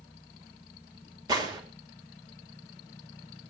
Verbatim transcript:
(no speech)